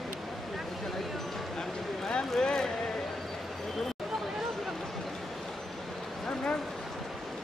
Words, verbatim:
ma'am ma'am